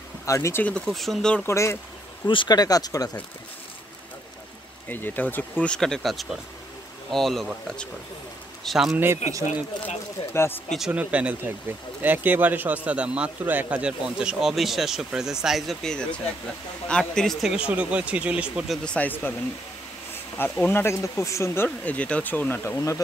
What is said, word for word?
আর নিচে কিন্তু খুব সুন্দর করে ক্রুশ কাটে কাজ করা থাকবে। এই যে এটা হচ্ছে ক্রুশ কাটের কাজ করা, অল ওভার কাজ করা, সামনে পিছনে প্লাস পিছনে প্যানেল থাকবে। একেবারে সস্তা দাম, মাত্র এক হাজার পঞ্চাশ, অবিশ্বাস্য প্রাইসে। সাইজও পেয়ে যাচ্ছেন আপনারা, আটত্রিশ থেকে শুরু করে ছেচল্লিশ পর্যন্ত সাইজ পাবেন। আর ওড়নাটা কিন্তু খুব সুন্দর, এই যেটা হচ্ছে ওড়নাটা, ওড়নাটা